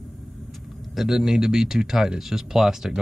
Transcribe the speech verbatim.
It doesn't need to be too tight. It's just plastic.